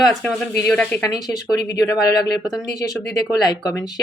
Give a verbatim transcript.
তো আজকের মতন ভিডিওটাকে এখানেই শেষ করি। ভিডিওটা ভালো লাগলে প্রথম দিয়ে শেষ অবধি দেখো, লাইক কমেন্ট শেয়ার